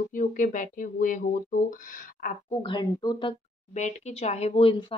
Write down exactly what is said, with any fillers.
दुखी होके बैठे हुए हो तो आपको घंटों तक बैठ के चाहे वो इंसान